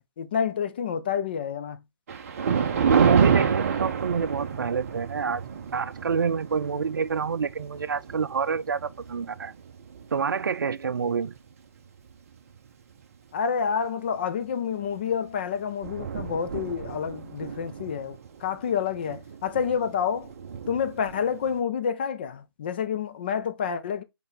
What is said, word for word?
इतना इंटरेस्टिंग होता भी है ना। मूवी देखने का शौक तो मुझे बहुत पहले से है। आज आजकल भी मैं कोई मूवी देख रहा हूँ, लेकिन मुझे आजकल हॉरर ज्यादा पसंद आ रहा है। तुम्हारा क्या टेस्ट है मूवी में? अरे यार मतलब अभी के मूवी और पहले का मूवी में बहुत ही अलग डिफरेंस ही है, काफी अलग ही है। अच्छा ये बताओ, तुमने पहले कोई मूवी देखा है क्या? जैसे कि मैं तो पहले